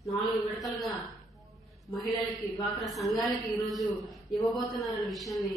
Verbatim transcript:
నాలుగు విడతలుగా మహిళలకి డ్వాక్రా సంఘాలకి ఈరోజు ఇవ్వబోతున్నారన్న విషయాన్ని